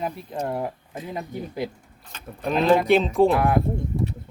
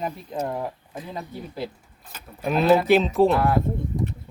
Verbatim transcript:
น้ำพริกเอ่ออันนี้น้ำจิ้มเป็ดอันนี้น้ำจิ้มกุ้งกุ้ง